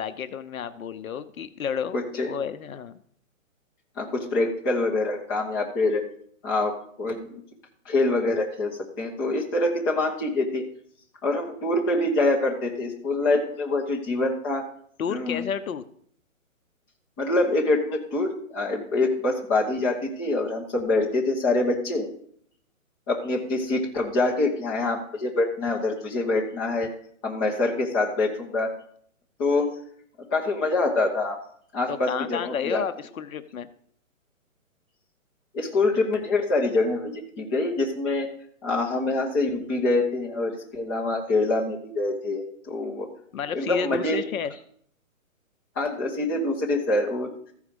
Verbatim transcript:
के टोन में आप बोल रहे हो कि लड़ो, कुछ वो ऐसे। हाँ हाँ, कुछ प्रैक्टिकल वगैरह काम या फिर आ, कोई खेल वगैरह खेल सकते हैं, तो इस तरह की तमाम चीजें थी। और हम टूर पे भी जाया करते थे स्कूल लाइफ में, वह जो जीवन था। टूर हम्म, कैसा टूर? मतलब एकेडमिक टूर, आ, एक बस बांधी जाती थी और हम सब बैठते थे सारे बच्चे, अपनी अपनी सीट कब्जा के कि हाँ यहाँ मुझे बैठना है, उधर तुझे बैठना है, हम मैं सर के साथ बैठूंगा। तो काफी मजा आता था। तो आसपास की कहाँ कहाँ जगहों गए की हो आप याद। स्कूल ट्रिप में? स्कूल ट्रिप में ढेर सारी जगह विजिट की गई, जिसमें आ, हम यहाँ से यूपी गए थे और इसके अलावा केरला में भी गए थे। तो मतलब सीधे एकदम मजे। दूसरे शहर? हाँ, सीधे दूसरे शहर। वो